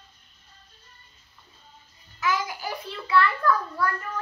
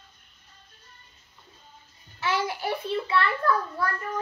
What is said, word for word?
And if you guys are wondering